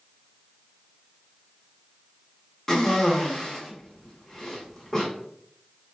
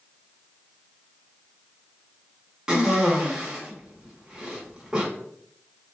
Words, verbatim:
(no speech)